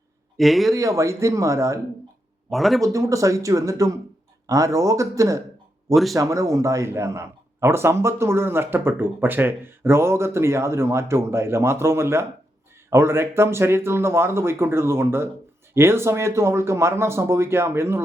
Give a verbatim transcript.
ഏറിയ വൈദ്യന്മാരാൽ വളരെ ബുദ്ധിമുട്ട് സഹിച്ചു, എന്നിട്ടും ആ രോഗത്തിന് ഒരു ശമനവും ഉണ്ടായില്ല എന്നാണ്. അവിടെ സമ്പത്ത് മുഴുവൻ നഷ്ടപ്പെട്ടു, പക്ഷേ രോഗത്തിന് യാതൊരു മാറ്റവും ഉണ്ടായില്ല. മാത്രവുമല്ല, അവളുടെ രക്തം ശരീരത്തിൽ നിന്ന് വാർന്നു പോയിക്കൊണ്ടിരുന്നത് കൊണ്ട് ഏത് സമയത്തും അവൾക്ക് മരണം സംഭവിക്കാം എന്നുള്ള